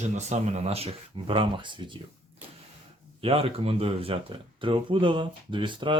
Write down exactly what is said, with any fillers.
саме на наших брамах світів. Я рекомендую взяти три опудала, дві стрази.